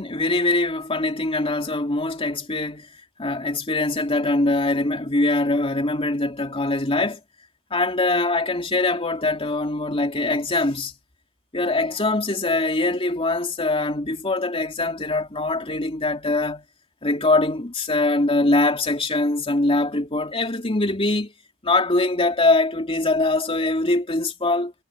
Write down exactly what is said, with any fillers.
very very funny thing and also most exp- uh, experienced that and uh, I rem- we are uh, remembered that uh, college life and uh, I can share about that uh, one more like uh, exams. Your exams is a yearly once uh, and before that exam they are not reading that uh, recordings and uh, lab sections and lab report everything will be not doing that uh, activities and also every principal